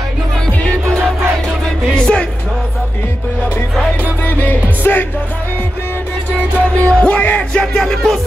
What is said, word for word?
Sing. Sing. Why ain't you telling me?